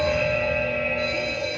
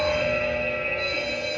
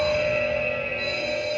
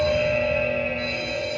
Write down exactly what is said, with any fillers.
(no speech)